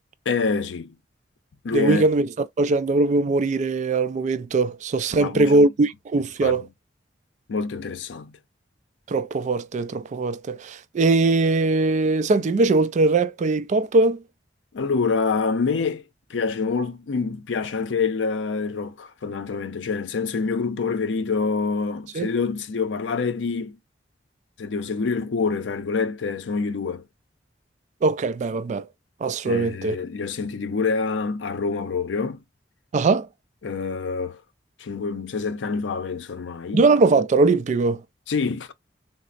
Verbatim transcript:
Eh sì, The lui è... Weeknd mi sta facendo proprio morire al momento. Sto no, sempre con lui in cuffia. guarda, molto interessante. Troppo forte, troppo forte. E senti, invece, oltre il rap e hip hop, Allora, a me piace molto, mi piace anche il, il rock, fondamentalmente, cioè nel senso il mio gruppo preferito, se sì? devo, se devo parlare di, se devo seguire il cuore, tra virgolette, sono gli U due. Ok, beh, vabbè, assolutamente. Eh, li ho sentiti pure a, a Roma proprio, Ah, eh, sei sette anni fa penso dove ormai. l'hanno fatto? All'Olimpico? Sì,